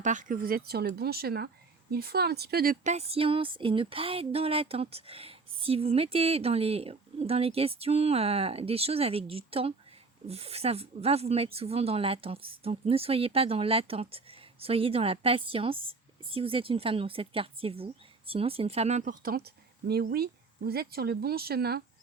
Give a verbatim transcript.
à part que vous êtes sur le bon chemin. Il faut un petit peu de patience et ne pas être dans l'attente. Si vous mettez dans les, dans les questions euh, des choses avec du temps, ça va vous mettre souvent dans l'attente. Donc ne soyez pas dans l'attente, soyez dans la patience. Si vous êtes une femme, donc cette carte c'est vous. Sinon c'est une femme importante. Mais oui, vous êtes sur le bon chemin